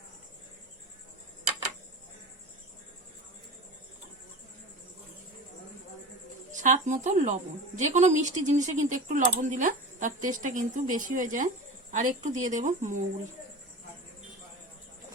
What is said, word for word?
স্বাদ মতো লবণ, যে কোনো মিষ্টি জিনিসে কিন্তু একটু লবণ দিলে তার টেস্টটা কিন্তু বেশি হয়ে যায়। আর একটু দিয়ে দেব মৌরি।